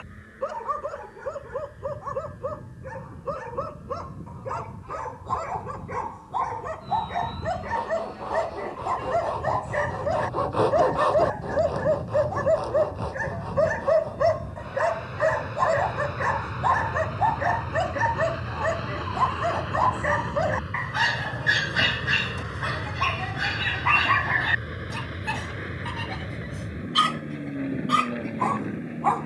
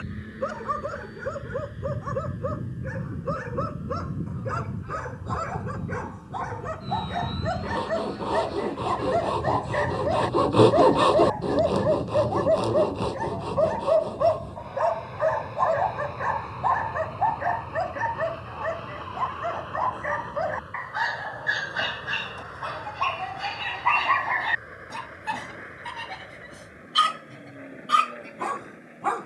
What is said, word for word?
(no speech)